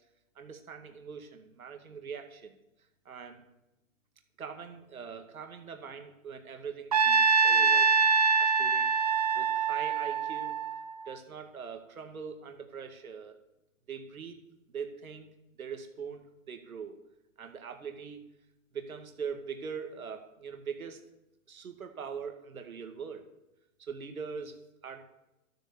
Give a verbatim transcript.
understanding emotion, managing reaction, and calming, uh, calming the mind when everything feels overwhelming. A student with high I Q does not uh, crumble under pressure. They breathe, they think, they respond, they grow, and the ability becomes their bigger, uh, you know, biggest superpower in the real world. So leaders are